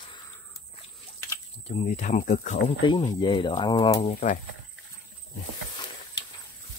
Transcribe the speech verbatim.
Chung đi thăm cực khổ một tí mà về đồ ăn ngon nha các bạn.